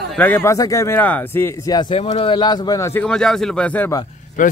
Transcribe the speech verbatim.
Lo que pasa es que, mira, si, si hacemos lo de lazo, bueno, así como ya si lo puede hacer, va.